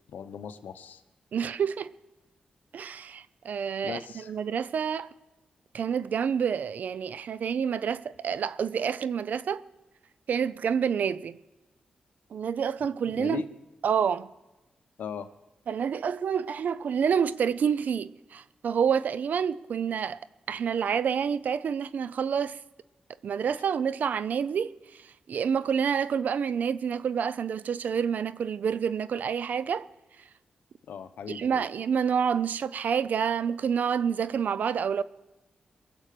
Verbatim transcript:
بعد مصمص. آه، احنا بس المدرسة كانت جنب، يعني احنا تاني مدرسة، لا قصدي اخر مدرسة كانت جنب النادي. النادي اصلا كلنا، نادي. اه، اه. فالنادي اصلا احنا كلنا مشتركين فيه. فهو تقريبا كنا، احنا العادة يعني بتاعتنا ان احنا نخلص مدرسة ونطلع على النادي، يا اما كلنا ناكل بقى من النادي، ناكل بقى سندوتشات شاورما، ناكل برجر، ناكل اي حاجة، اه يا حبيبي. اما يا اما نقعد نشرب حاجة، ممكن نقعد نذاكر مع بعض او لو